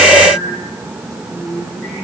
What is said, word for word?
(no speech)